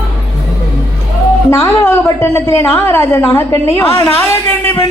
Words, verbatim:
நாகலோக பட்டணத்திலே நாகராஜ நாகக்கண்ணையும் நாகக்கண்ணி